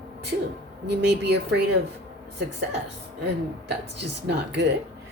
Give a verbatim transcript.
Two, you may be afraid of success, and that's just not good.